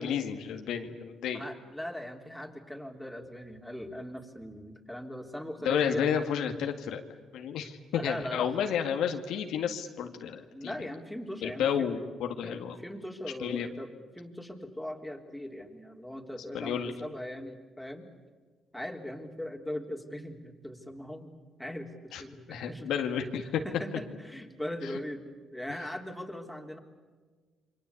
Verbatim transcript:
انجليزي مش اسباني مبدئيا. أنا لا لا يعني في حد اتكلم عن الدوري الاسباني قال قال نفس الكلام ده، بس انا مقتنع الدوري الاسباني ده ما فيهوش غير ثلاث فرق لا لا او مثلا يعني مثلا في في ناس برضه لا يعني في متوشه الباو برضه حلوه، في متوشه في متوشه انت بتقع فيها كتير يعني، لو انت بتسابقها يعني فاهم، عارف يعني فرق الدوري الاسباني انت بتسمعهم عارف بلد الوليد بلد الوليد يعني قعدنا فتره مثلا عندنا